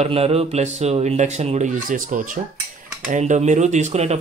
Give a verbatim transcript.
Burner plus induction కూడా use చేసుకోవచ్చు. And మీరు తీసుకునేటప్పుడు